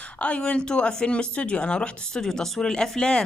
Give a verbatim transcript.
I went to a film studio. أنا رحت استوديو تصوير الأفلام.